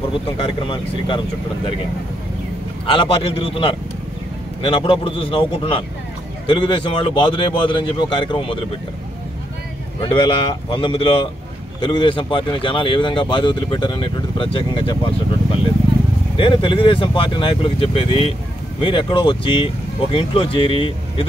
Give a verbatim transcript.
ప్రభుత్వం కార్యక్రమానికి శ్రీకారం చుట్టడం జరిగింది. చాలా పార్టీలు తిరుగుతున్నారు. నేను అప్పుడప్పుడు చూసి నవ్వుకుంటున్నాను. తెలుగుదేశం వాళ్ళు బాదులే బాదులు అని చెప్పి ఒక కార్యక్రమం మొదలుపెట్టారు. రెండు వేల పంతొమ్మిదిలో తెలుగుదేశం పార్టీని జనాలు ఏ విధంగా బాధ వదిలిపెట్టారనేటువంటిది ప్రత్యేకంగా చెప్పాల్సినటువంటి పని లేదు. నేను తెలుగుదేశం పార్టీ నాయకులకు చెప్పేది, మీరు ఎక్కడో వచ్చి ఒక ఇంట్లో చేరి